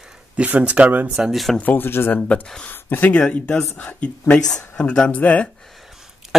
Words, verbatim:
different currents and different voltages, and but the thing is that it does, it makes one hundred amps there,